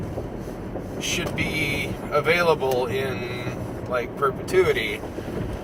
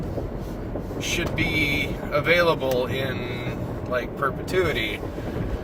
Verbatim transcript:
should be available in like perpetuity.